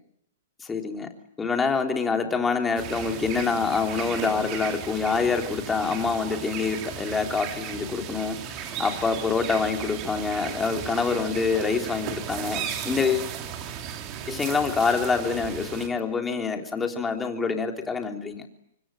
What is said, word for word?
சரிங்க. இவ்வளோ நேரம் வந்து நீங்க அழுத்தமான நேரத்தில உங்களுக்கு என்னென்ன அ உணவு வந்து ஆறுதலா இருக்கும்? யார் யார் குடுத்தா? அம்மா வந்து தேநீர் இல்ல காஃபி செஞ்சு குடுக்கணும். அப்பா புரோட்டா வாங்கி குடுப்பாங்க. அ கணவர் வந்து ரைஸ் வாங்கி குடுத்தாங்க. இந்த விஷயங்கள்லாம் உங்களுக்கு ஆறுதலா இருந்ததுன்னு எனக்கு சொன்னீங்க. ரொம்பவுமே எனக்கு சந்தோஷமா இருந்தது. உங்களுடைய நேரத்துக்காக நன்றிங்க.